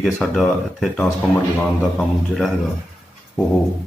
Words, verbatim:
कि साडा इत्थे ट्रांसफार्मर लगाने का काम जिहड़ा हैगा ओह